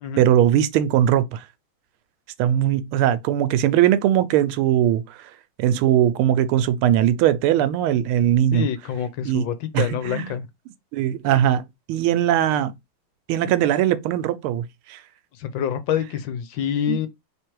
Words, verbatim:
Ujú. pero lo visten con ropa. Está muy, o sea, como que siempre viene como que en su, en su, como que con su pañalito de tela, ¿no? El, el niño. Sí, como que su Y, botita, ¿no? Blanca. sí, ajá. Y en la, y en la Candelaria le ponen ropa, güey. O sea, pero ropa de que sushi.